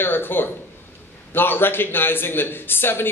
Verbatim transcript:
Accord, not recognizing that seventy